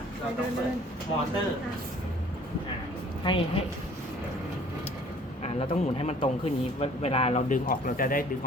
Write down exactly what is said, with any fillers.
เราต้องเปิดมอเตอร์ให้ให้อ่าเราต้องหมุนให้มันตรงขึ้นนี้เวลาเราดึงออกเราจะได้ดึง